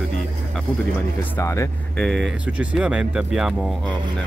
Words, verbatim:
di, appunto, di manifestare, e successivamente abbiamo um,